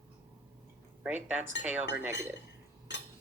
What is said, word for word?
right? That's k over negative.